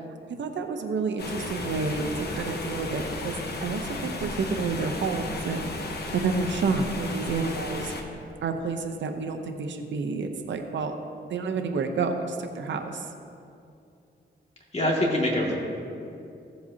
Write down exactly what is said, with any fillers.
I thought that was a really interesting way to kind of deal with it because I know some people were taken away their homes and, and then we're shocked when these animals are places that we don't think they should be. It's like, well, they don't have anywhere to go. We just took their house. Yeah, I think you make a